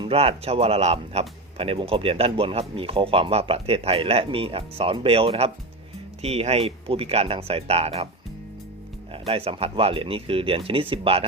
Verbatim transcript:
ราชวรารามครับภายในวงกลมเหรียญด้านบนครับมีข้อความว่าประเทศไทยและมีอักษรเบรลล์นะครับที่ให้ผู้พิการทางสายตานะครับได้สัมผัสว่าเหรียญนี้คือเหรียญชนิดสิบบาท